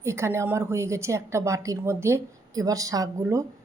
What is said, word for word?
এখানে আমার হয়ে গেছে একটা বাটির মধ্যে। এবার শাকগুলো